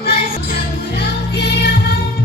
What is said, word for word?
(no speech)